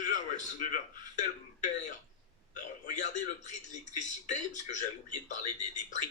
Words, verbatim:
Déjà, ouais, déjà. Tel mon père, regardez le prix de l'électricité, parce que j'avais oublié de parler des, des prix